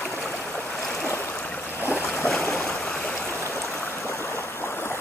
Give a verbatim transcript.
(no speech)